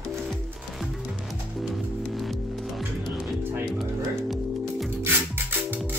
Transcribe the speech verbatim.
I'll put a little bit of tape over it.